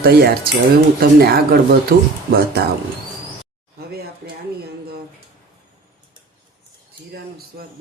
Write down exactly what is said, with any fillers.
તૈયાર છે। હવે હું તમને આગળ બધું બતાવું। હવે આપણે આની અંદર જીરાનો સ્વાદ